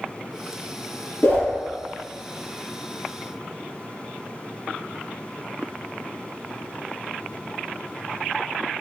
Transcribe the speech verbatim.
(no speech)